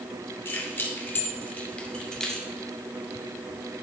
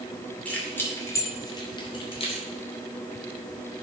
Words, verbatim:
(no speech)